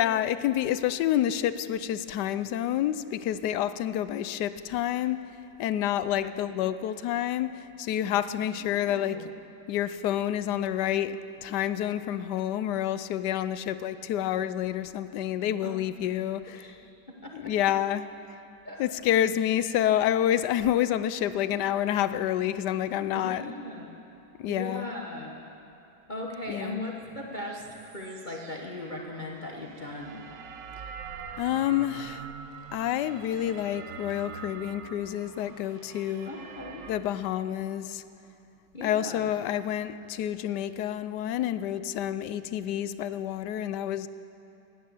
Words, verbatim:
Uh, it can be, especially when the ship switches time zones, because they often go by ship time and not like the local time. So you have to make sure that like your phone is on the right time zone from home, or else you'll get on the ship like two hours late or something, and they will leave you. Yeah, it scares me. So I always, I'm always on the ship like an hour and a half early, because I'm like, I'm not. Yeah. yeah. Okay. Yeah. And what's the best cruise like that you recommend that you've done? Um, I really like Royal Caribbean cruises that go to the Bahamas. Yeah. I also, I went to Jamaica on one and rode some A T Vs by the water, and that was